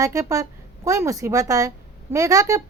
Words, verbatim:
के पर कोई मुसीबत आए, मेघा के